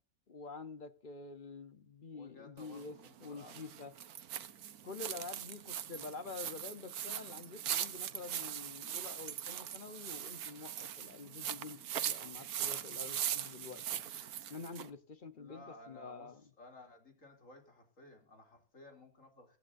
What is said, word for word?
وعندك البي وجاتا بي برضه اس كنت بلعبها. والفيفا. كل الالعاب دي كنت بلعبها زمان، بس انا اللي عندي عندي مثلا اولى او ثانيه ثانوي وقمت موقف الفيديو جيمز يعني ما عادش بلعب الاول لحد دلوقتي. انا عندي بلاي ستيشن في البيت بس لا انا ما بص، انا دي كانت هوايتي حرفيا، انا حرفيا ممكن افضل